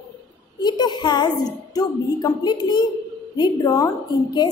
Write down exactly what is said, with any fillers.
it has to be completely redrawn in case